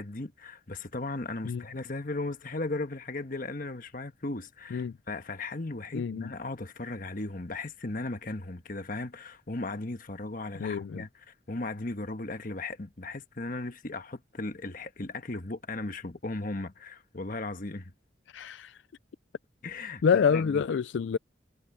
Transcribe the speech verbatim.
دي. بس طبعا انا مم. مستحيل اسافر ومستحيل اجرب الحاجات دي لان انا مش معايا فلوس. مم. ف- فالحل الوحيد ان مم. انا اقعد اتفرج عليهم، بحس ان انا مكانهم كده، فاهم؟ وهم قاعدين يتفرجوا على ايوه. الحاجه، وهم قاعدين يجربوا الاكل، بح- بحس ان انا نفسي احط ال- الح- الاكل في بق انا، مش في بقهم هم، والله العظيم. لا لا يا عم، لا، يعني. مش ال...